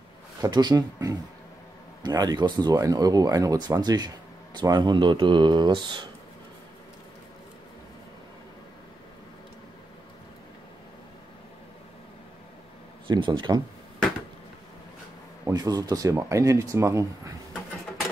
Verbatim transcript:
Kartuschen. Ja, die kosten so ein Euro, ein Euro zwanzig, zweihundert, äh, was? siebenundzwanzig Gramm. Und ich versuche das hier mal einhändig zu machen.